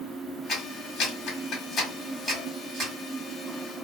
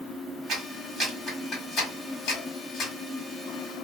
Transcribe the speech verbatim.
(no speech)